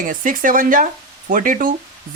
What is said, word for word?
six seven जा forty two,